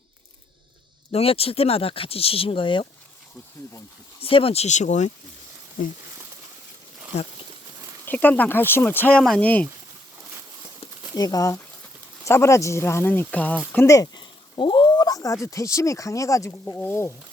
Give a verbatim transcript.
농약 칠 때마다 같이 치신 거예요? 세 번 치시고. 네. 헥탄당 칼슘을 쳐야만이 얘가 짜부라지지를 않으니까. 근데 워낙 아주 대심이 강해가지고